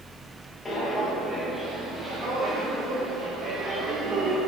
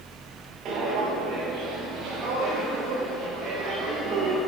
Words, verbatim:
(no speech)